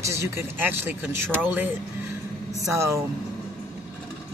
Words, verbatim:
just you can actually control it. So